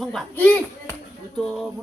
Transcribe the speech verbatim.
সংবাদ তুই তো